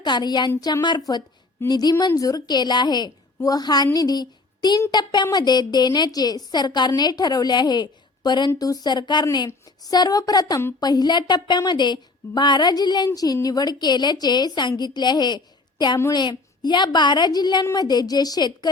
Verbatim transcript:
सरकार यांच्यामार्फत निधी मंजूर केला आहे व हा निधी तीन टप्प्यामध्ये देण्याचे सरकारने ठरवले आहे। परंतु सरकारने सर्वप्रथम पहिल्या टप्प्यामध्ये बारा जिल्ह्यांची निवड केल्याचे सांगितले आहे। त्यामुळे या बारा जिल्ह्यांमध्ये जे शेतकरी